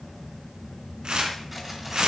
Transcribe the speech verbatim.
(no speech)